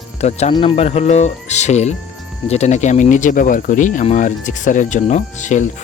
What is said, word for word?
তো চার নাম্বার হলো শেল, যেটা নাকি আমি নিজে ব্যবহার করি আমার জিক্সারের জন্য। শেল